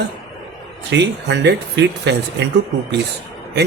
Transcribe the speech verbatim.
three hundred feet fence into two pieces.